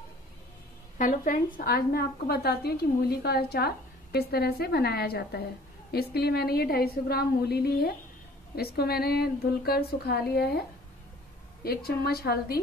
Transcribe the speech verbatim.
Hello friends, आज मैं आपको बताती हूँ कि मूली का अचार किस तरह से बनाया जाता है। इसके लिए मैंने ये ढाई सौ ग्राम मूली ली है। इसको मैंने धुलकर सुखा लिया है। एक चम्मच हल्दी,